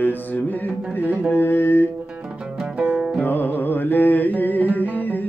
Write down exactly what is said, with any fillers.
İzmirli Lale'yi